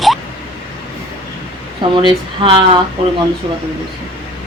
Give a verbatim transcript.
সমরেশ হা করে গন্ধ শুকাতে দিয়েছে।